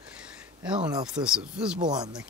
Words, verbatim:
I don't know if this is visible on the